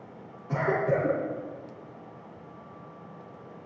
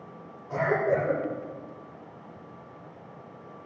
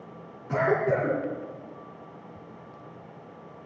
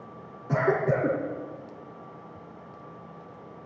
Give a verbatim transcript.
(no speech)